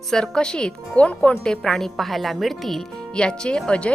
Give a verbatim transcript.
सर्कशीत कोणकोणते प्राणी पाहायला मिळतील याचे अजय